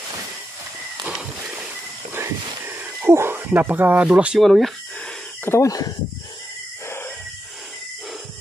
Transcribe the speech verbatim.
Huh, napakadulas yung ano niya, katawan.